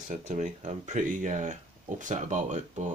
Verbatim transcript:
said to me. I'm pretty uh, upset about it, but